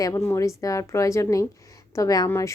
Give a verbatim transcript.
এমন মরিচ দেওয়ার প্রয়োজন নেই, তবে আমার